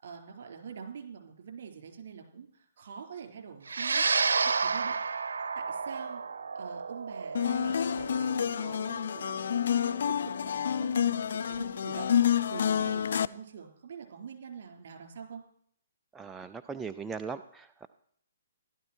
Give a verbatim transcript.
ờ, nó, gọi là, hơi đóng đinh vào một cái vấn đề gì đấy cho nên là cũng khó có thể thay đổi. Không biết vậy thì theo bạn, tại sao, ờ, ông bà hay là môi trường, không biết là có nguyên nhân lào nào đằng sau không? Ờ, nó có nhiều nguyên nhân lắm. Ờ.